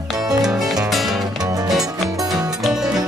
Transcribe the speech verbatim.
(no speech)